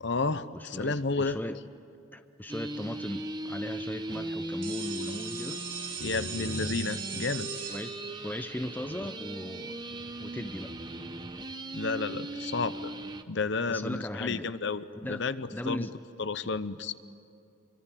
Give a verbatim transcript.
آه، وشوية سلام هو ده. وشوية وشوية طماطم عليها شوية ملح وكمون وليمون كده، يا ابن اللذينة جامد. وعيش وعيش فينو طازة و... وتدي بقى. لا لا لا صعب ده ده ده بس أقول لك على بالنسبة لي حاجة، جامد أوي، ده ده ده أجمد ده فطار ممكن بالنسبة تفطره أصلا.